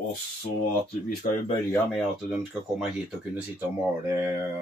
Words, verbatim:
Och så att vi ska ju börja med att de ska komma hit och kunna sitta och måla